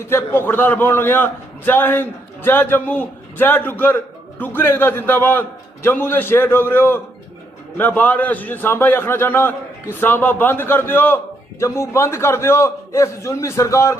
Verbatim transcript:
इत्थे भुख हड़ताल पाउण लग्या। जय हिंद, जय जम्मू, जय डुग्गर, डुग्गर एकता जिंदाबाद। जम्मू के शेर डोगरे हो, मैं बार एसोसिएशन सांबा ही आखना चाहना कि सांबा बंद कर दियो, जम्मू बंद कर दियो। इस जुल्मी सरकार